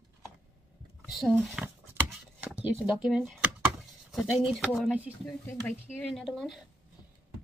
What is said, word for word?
So here's the document that I need for my sister to invite here in Netherlands.